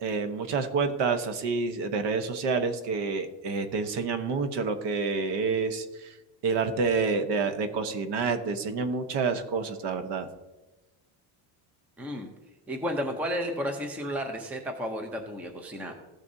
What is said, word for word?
eh, muchas cuentas así de redes sociales que eh, te enseñan mucho lo que es el arte de, de- de cocinar, te enseñan muchas cosas, la verdad. Mm. Y cuéntame, ¿cuál es, por así decirlo, la receta favorita tuya, cocinar?